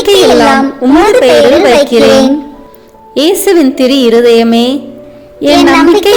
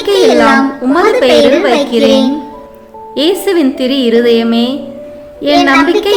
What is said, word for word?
எல்லாம் உமது பெயரில் வைக்கிறேன். இயேசுவின் திரு இருதயமே, என் நம்பிக்கை